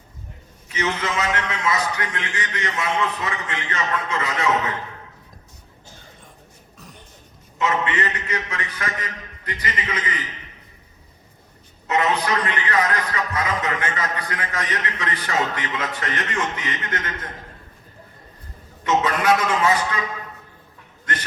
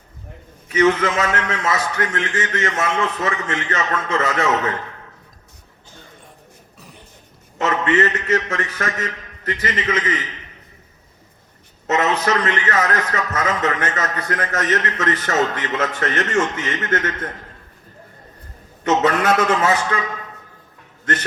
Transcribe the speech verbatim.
कि उस जमाने में मास्टरी मिल गई तो ये मान लो स्वर्ग मिल गया, अपन तो राजा हो गए। और बीएड के परीक्षा की तिथि निकल गई और अवसर मिल गया आरएस का फार्म भरने का। किसी ने कहा ये भी परीक्षा होती है, बोला अच्छा ये भी होती है, ये भी दे देते हैं। तो बनना तो, तो मास्टर